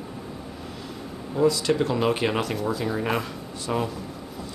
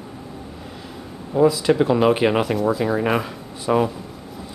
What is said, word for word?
Well, it's typical Nokia, nothing working right now. So